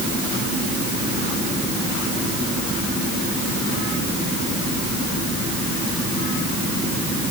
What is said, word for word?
(no speech)